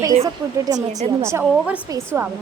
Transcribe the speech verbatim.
Space ഒക്കെ വിട്ടിട്ട് നമ്മൾ ചെയ്യാം. പക്ഷെ ഓവർ സ്പേസും ആവും.